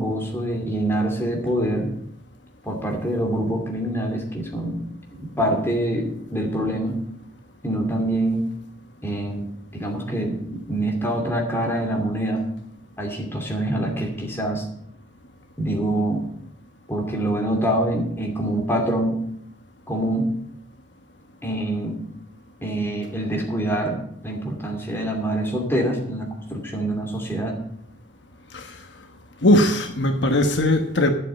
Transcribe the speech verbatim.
gozo de llenarse de poder por parte de los grupos criminales que son parte del problema, sino también, eh, digamos que en esta otra cara de la moneda hay situaciones a las que quizás, digo, porque lo he notado en, en como un patrón común, en eh, el descuidar la importancia de las madres solteras en la construcción de una sociedad. Uf, me parece tremendo.